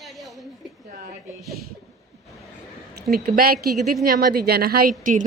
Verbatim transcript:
എനിക്ക് ബാക്കിക്ക് തിരിഞ്ഞാൽ മതി, ഞാൻ ഹൈറ്റിൽ